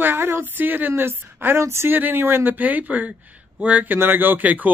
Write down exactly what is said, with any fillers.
I don't see it in this, I don't see it anywhere in the paperwork. And then I go, okay, cool.